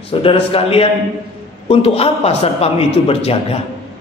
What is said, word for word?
Saudara sekalian, untuk apa satpam itu berjaga?